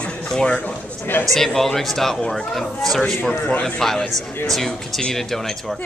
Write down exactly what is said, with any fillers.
or St Baldrick's dot org and search for Portland Pilots to continue to donate to our